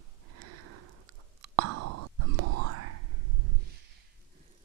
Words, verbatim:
all the more